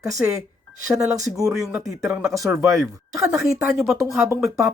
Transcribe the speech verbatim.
Kasi siya na lang siguro yung natitirang nakasurvive. Tsaka nakita nyo ba tong habang nagpap